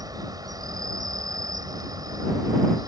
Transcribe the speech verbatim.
(no speech)